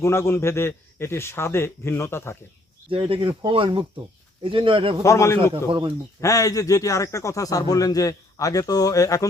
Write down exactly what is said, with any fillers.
গুণাগুণ ভেদে এটির স্বাদে ভিন্নতা থাকে। যে এটা কিন্তু ফরমালিন মুক্ত, এই জন্য এটা ফরমালিন মুক্ত। হ্যাঁ, এই যে যেটি আরেকটা কথা স্যার বললেন যে আগে তো এখন